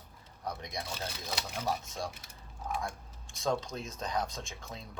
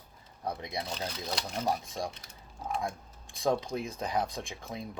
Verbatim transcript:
Uh, but again, we're going to do those in a month. So I'm so pleased to have such a clean